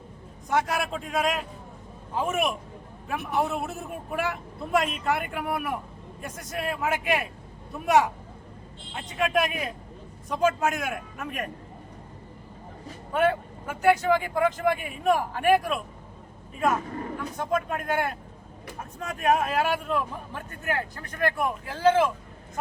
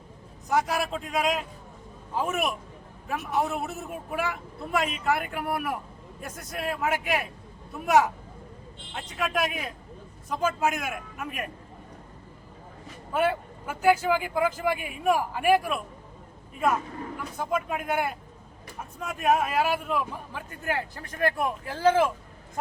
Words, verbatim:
ಸಹಕಾರ ಕೊಟ್ಟಿದ್ದಾರೆ. ಅವರು ನಮ್ಮ ಅವರು ಹುಡುಗರಿಗೂ ಕೂಡ ತುಂಬ ಈ ಕಾರ್ಯಕ್ರಮವನ್ನು ಯಶಸ್ವಿ ಮಾಡೋಕ್ಕೆ ತುಂಬ ಅಚ್ಚುಕಟ್ಟಾಗಿ ಸಪೋರ್ಟ್ ಮಾಡಿದ್ದಾರೆ. ನಮಗೆ ಪ್ರತ್ಯಕ್ಷವಾಗಿ ಪರೋಕ್ಷವಾಗಿ ಇನ್ನೂ ಅನೇಕರು ಈಗ ನಮ್ಗೆ ಸಪೋರ್ಟ್ ಮಾಡಿದ್ದಾರೆ. ಅಕಸ್ಮಾತ್ ಯಾರಾದರೂ ಮರ್ತಿದ್ರೆ ಕ್ಷಮಿಸಬೇಕು. ಎಲ್ಲರೂ